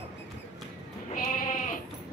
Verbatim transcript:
(no speech)